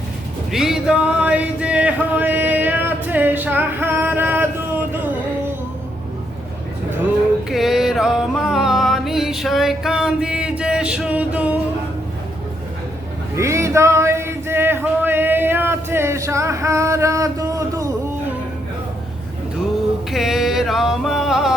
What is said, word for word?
হৃদয় যে হয়ে আছে সাহারা দুদু, ধুকের অমানিশায় কাঁদি যে শুধু। হৃদয় যে হয়ে আছে সাহারা দুদু, দুঃখের অমা